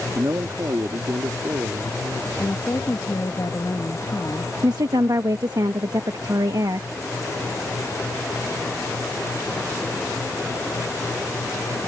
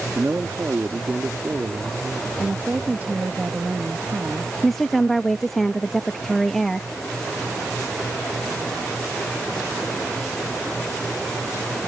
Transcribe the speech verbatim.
No one forward is number four. I'm afraid we carried that alone, Tom. Mister Dunbar waved his hand with a deprecatory air.